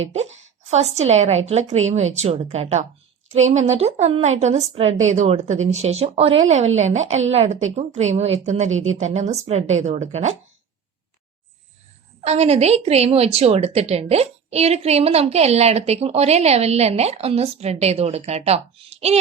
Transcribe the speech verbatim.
ആയിട്ട് first layer ആയിട്ടുള്ള cream വെച്ച് കൊടുക്കുക കേട്ടോ. ക്രീം എന്നിട്ട് നന്നായിട്ടൊന്ന് സ്പ്രെഡ് ചെയ്ത് കൊടുത്തതിന് ശേഷം ഒരേ ലെവലിൽ തന്നെ എല്ലായിടത്തേക്കും ക്രീം എത്തുന്ന രീതിയിൽ തന്നെ ഒന്ന് സ്പ്രെഡ് ചെയ്ത് കൊടുക്കണേ. അങ്ങനെ ദേ ക്രീം വെച്ച് കൊടുത്തിട്ടുണ്ട്. ഈ ഒരു ക്രീം നമുക്ക് എല്ലായിടത്തേക്കും ഒരേ ലെവലിൽ തന്നെ ഒന്ന് സ്പ്രെഡ് ചെയ്ത് കൊടുക്കാം കേട്ടോ. ഇനി